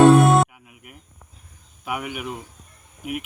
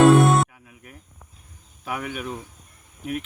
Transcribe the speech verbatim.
ಚಾನಲ್ಗೆ ತಾವೆಲ್ಲರೂ